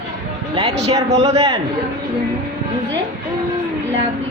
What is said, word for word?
Like share follow then.